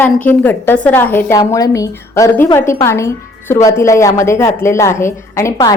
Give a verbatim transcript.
आणखीन घट्टसर आहे, त्यामुळे मी अर्धी वाटी पाणी सुरुवातीला यामध्ये घातलेलं आहे आणि पाणी